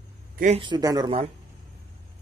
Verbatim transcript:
Oke, sudah normal.